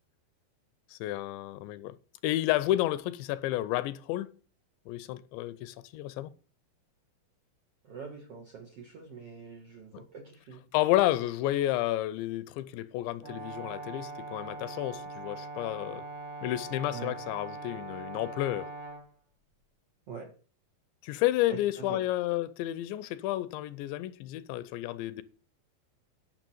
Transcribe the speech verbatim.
C'est un un mec, voilà et il a joué dans le truc qui s'appelle, heu, Rabbit Hole, récent heu, qui est sorti récemment. Rabbit Hole, ça me dit quelque chose, mais je Ouais. vois pas qui fait. Enfin voilà, je je voyais, heu, les trucs, les programmes de télévision à la télé, c'était quand même attachant aussi, tu vois? Je suis pas, heu mais le cinéma, c'est vrai que Ouais. ça a rajouté une, heu, une ampleur. Ouais. Tu fais des Ouais, des tout à fait. soirées, heu, télévision chez toi où tu invites des amis? Tu disais, tu as tu regardes des des